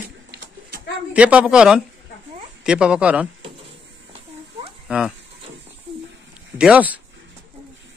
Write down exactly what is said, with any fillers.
Tiếp apa koron? Tiếp apa koron? Ah. Dios.